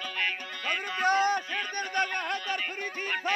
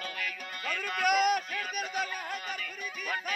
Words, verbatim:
खबर क्या शेर दिल दा है दर फरी थी।